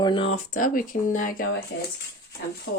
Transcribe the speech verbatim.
and after, we can uh, go ahead and pour